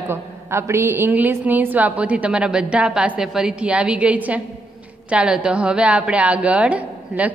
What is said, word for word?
આપણી ઇંગ્લિશની સ્વાપોથી તમારા બધા પાસે ફરીથી આવી ગઈ છે. ચાલો તો હવે આપણે આગળ લખીએ.